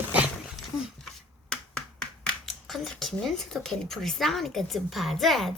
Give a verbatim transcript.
근데 김연수도 괜히 불쌍하니까 좀 봐줘야지.